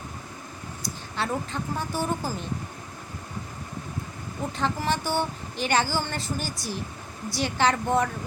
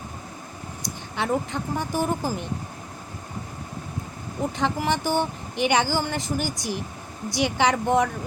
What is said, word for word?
আর ওর ঠাকুমা তো ওরকমই, ওর ঠাকুমা তো এর আগেও আমরা শুনেছি যে কার বর